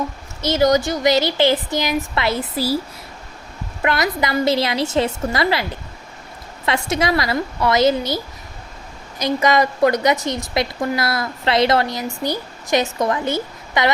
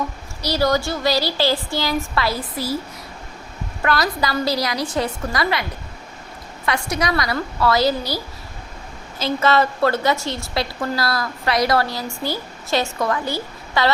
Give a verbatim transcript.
ఈరోజు very tasty and spicy prawns dum biryani చేసుకుందాం రండి. ఫస్ట్గా మనం ఆయిల్ని ఇంకా పొడిగా చీల్చి పెట్టుకున్న ఫ్రైడ్ ఆనియన్స్ని చేసుకోవాలి.